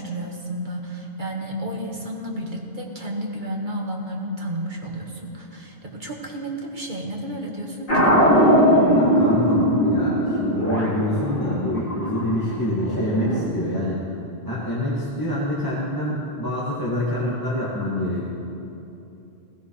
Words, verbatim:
düşünüyor aslında. Yani o insanla birlikte kendi güvenli alanlarını tanımış oluyorsun. Ya bu çok kıymetli bir şey. Neden öyle diyorsun ki? Ya şimdi öyle diyorsun da uzun ilişkide bir şey yemek istiyor. Yani hem emek istiyor hem de kendinden bazı fedakarlıklar yapman gerekiyor.